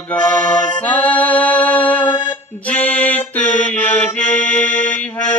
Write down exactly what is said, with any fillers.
गासा जीत यही है।